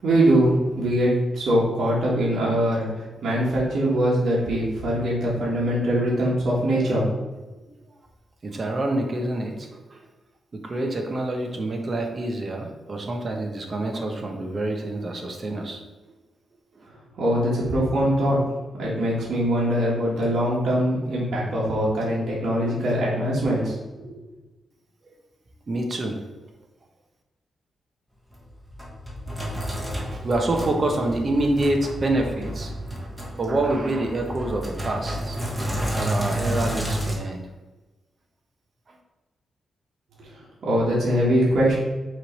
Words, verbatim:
We do. We get so caught up in our manufactured words that we forget the fundamental rhythms of nature. It's ironic, isn't it? We create technology to make life easier, but sometimes it disconnects us from the very things that sustain us. Oh, that's a profound thought. It makes me wonder about the long term impact of our current technological advancements. Me too. We are so focused on the immediate benefits, but what will be the echoes of the past as our era leaves behind? Oh, that's a heavy question.